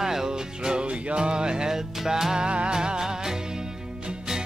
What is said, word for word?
I'll throw your head back.